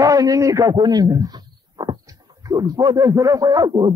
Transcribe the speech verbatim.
Nini kako nini? Tupote sera yako.